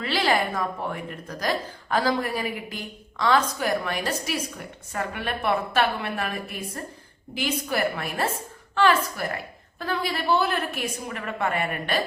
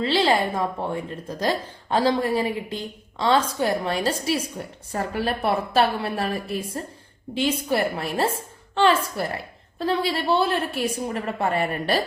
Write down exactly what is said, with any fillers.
ഉള്ളിലായിരുന്നു ആ പോയിന്റ് എടുത്തത്. അത് നമുക്ക് എങ്ങനെ കിട്ടി? R square minus D square. സർക്കിളിന്റെ പുറത്താകുമ്പോൾ എന്താണ് case? D square minus R square ആയി. അപ്പൊ നമുക്ക് ഇതേപോലെ ഒരു കേസും കൂടെ ഇവിടെ പറയാനുണ്ട്.